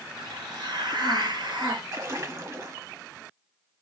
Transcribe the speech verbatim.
(no speech)